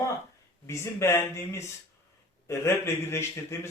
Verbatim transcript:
Ama bizim beğendiğimiz, raple birleştirdiğimiz